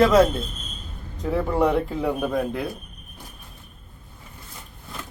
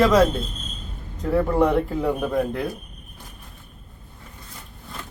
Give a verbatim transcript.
Pant, ചെറിയ പിള്ളേരെ കില്ലറിൻ്റെ pant.